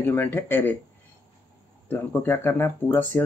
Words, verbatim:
Argument है array. तो हमको क्या करना है, पूरा सेल